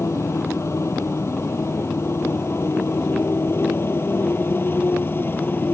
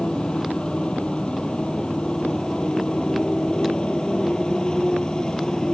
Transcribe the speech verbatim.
(no speech)